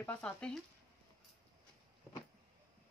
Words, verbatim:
पास आते हैं।